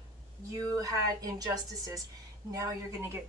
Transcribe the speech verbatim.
you had injustices. Now you're going to get